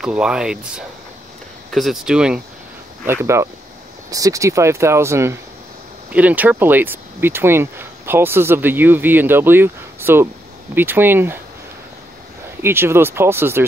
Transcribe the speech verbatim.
glides, because it's doing like about sixty-five thousand. It interpolates between pulses of the U, V, and W. So between each of those pulses, there's